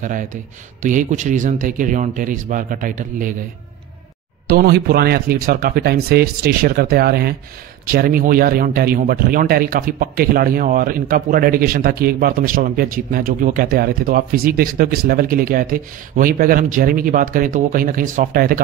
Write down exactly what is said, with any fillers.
कराए थे। तो यही कुछ रीज़न थे कि रियोन टेरी इस बार का टाइटल ले गए। दोनों ही पुराने एथलीट्स और काफ़ी टाइम से स्टेज शेयर करते आ रहे हैं, जेरेमी हो या रियोन टेरी हो, बट रियोन टेरी काफ़ी पक्के खिलाड़ी हैं और इनका पूरा डेडिकेशन था कि एक बार तो मिस्टर ओलंपिया जीतना है, जो कि वो कहते आ रहे थे। तो आप फिजिक देख सकते हो किस लेवल के लेके आए थे। वहीं पे अगर हम जेरेमी की बात करें तो वो कहीं ना कहीं सॉफ्ट आए थे।